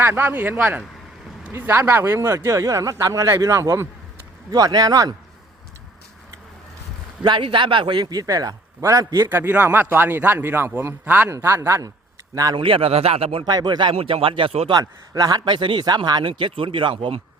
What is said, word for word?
บ้านบ้านมีเห็นว่านั่นอีสานบ้านผมยังเมื่อเจออยู่นั่นมันตำกันได้พี่น้องผมยอดแน่นอนร้านอีสานบ้านผมยังปิดไปล่ะว่าท่านปิดกันพี่น้องมาตอนนี้ท่านพี่น้องผมท่านท่านท่านนาโรงเรียนประชาตำบลไผ่เบอร์ไซมุ่นจังหวัดยะโสธรรหัสไปรษณีย์สามหาหนึ่งเจ็ดศูนย์พี่น้องผม